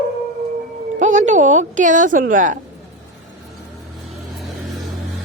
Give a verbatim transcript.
இப்போ வந்துட்டு ஓகே தான் சொல்லுவேன்.